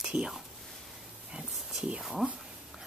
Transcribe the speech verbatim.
teal. That's teal.